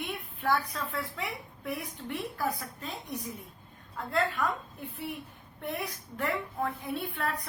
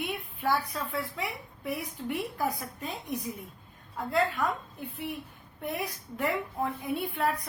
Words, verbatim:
Flat surface पे paste भी कर सकते हैं इजीली। अगर हम if we paste them on any flat